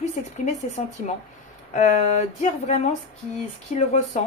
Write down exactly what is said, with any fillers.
plus exprimer ses sentiments, euh, dire vraiment ce qu'il ce qu'il ressent.